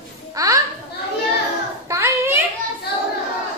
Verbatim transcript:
आ? काय आहे?